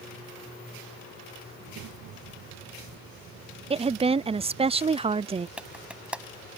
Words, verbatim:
It had been an especially hard day.